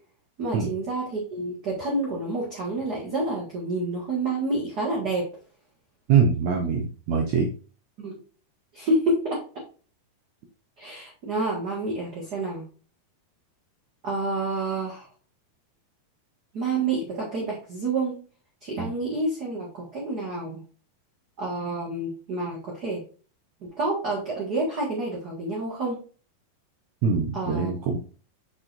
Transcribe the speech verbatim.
Mà Ừm. chính ra thì cái thân của nó màu trắng nên lại rất là, kiểu, nhìn nó hơi ma mị, khá là đẹp. Ừm, ma mị, mời chị. Ừm. À, ma mị à, để xem nào. Ờ. Ma mị với cả cây bạch dương. Chị Ừm. đang nghĩ xem là có cách nào, ờm, mà có thể góp ờ, c ghép hai cái này được vào với nhau không? Ừm, để Ờ. em cũng